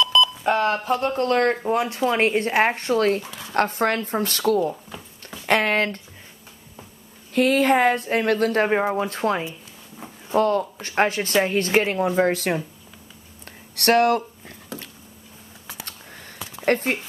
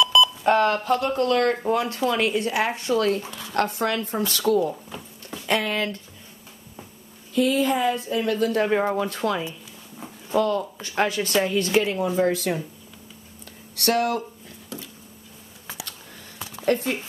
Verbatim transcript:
uh, Public Alert one twenty is actually a friend from school. And he has a Midland W R one twenty. Well, I should say he's getting one very soon. So, if you